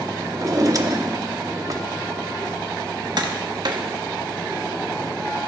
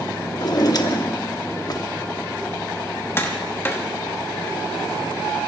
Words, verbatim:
(no speech)